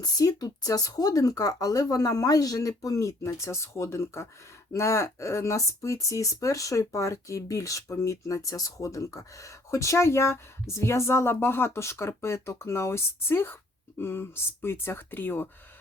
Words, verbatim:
Ці тут ця сходинка, але вона майже непомітна, ця сходинка. На, на спиці з першої партії більш помітна ця сходинка. Хоча я зв'язала багато шкарпеток на ось цих спицях тріо,